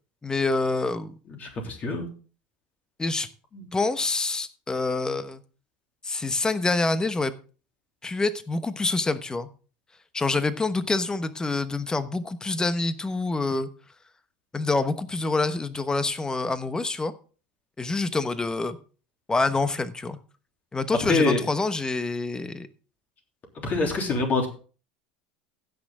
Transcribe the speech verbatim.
Mais, heu Chacun fait ce qu'il veut. et je pense, heu, ces cinq dernières années, j'aurais pu être beaucoup plus sociable, tu vois? Genre, j'avais plein d'occasions d'être, heu, de me faire beaucoup plus d'amis et tout, heu, même d'avoir beaucoup plus de rela de relations, heu, amoureuses, tu vois? Et juste j'étais en mode, heu: «Ouais, non, flemme», tu vois? Et maintenant, tu vois, j'ai Après vingt-trois ans, j'ai après est-ce que c'est vraiment un